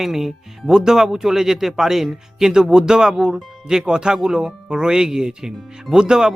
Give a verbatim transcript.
বুদ্ধবাবু চলে যেতে পারেন, কিন্তু বুদ্ধবাবুর যে কথাগুলো রয়ে গিয়েছেন, বুদ্ধবাবু